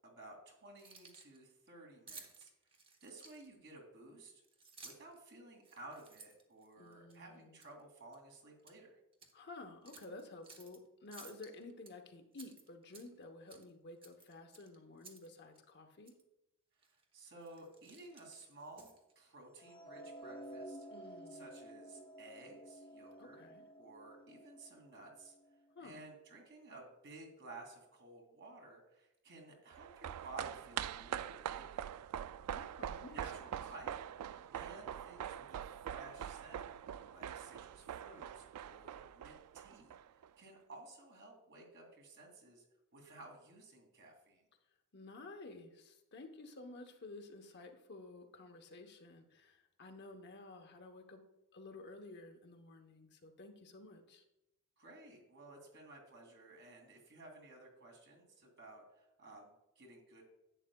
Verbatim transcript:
about twenty to thirty minutes. This way you get a boost without feeling out of it or mm. having trouble falling asleep later. Huh, okay, that's helpful. Now, is there anything I can eat or drink that will help me wake up faster in the morning besides coffee? So, eating a small protein-rich breakfast, mm. such as eggs, yogurt, okay. or even some nuts, huh. and drinking a big glass of cold water can help your body feel really natural light and things with a fresh scent, like citrus fruits or mint tea, can also help wake up your senses without using caffeine. Nice. Thank you so much for this insightful conversation. I know now how to wake up a little earlier in the morning, so thank you so much. Great. Well, it's been my pleasure. And if you have any other questions about uh, getting good